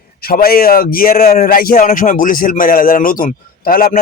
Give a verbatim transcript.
সবাই গিয়ার রাইখে অনেক সময় বুলি সেলফ মেরে যারা নতুন, তাহলে আপনার